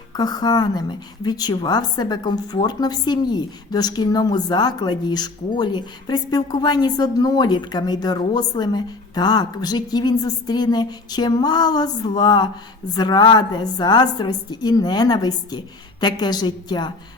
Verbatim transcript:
коханими, відчував себе комфортно в сім'ї, дошкільному закладі і школі, при спілкуванні з однолітками і дорослими. Так, в житті він зустріне чимало зла, зради, заздрості і ненависті. Таке життя